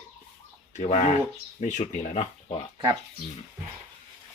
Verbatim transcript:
คือว่าในชุดนี้แหละเนาะพ่อครับอืม